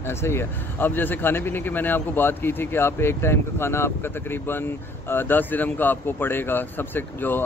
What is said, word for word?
ऐसा ही है। अब जैसे खाने पीने की मैंने आपको बात की थी कि आप एक टाइम का खाना आपका तकरीबन दस दिरहम का आपको पड़ेगा, सबसे जो